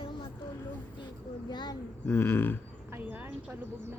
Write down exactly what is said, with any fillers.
Matulog dito dyan. Mm-hmm. Ayan, palubog na